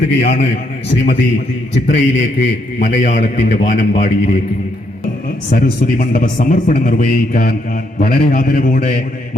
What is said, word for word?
ാണ് ശ്രീമതി ചിത്രയിലേക്ക് മലയാളത്തിന്റെ വാനമ്പാടിയിലേക്ക് സരസ്വതി മണ്ഡപ സമർപ്പണം നിർവഹിക്കാൻ വളരെ ആദരവോടെ